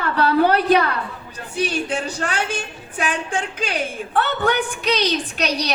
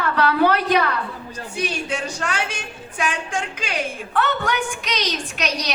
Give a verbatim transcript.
Держава моя. В цій державі центр Київ. Область Київська є.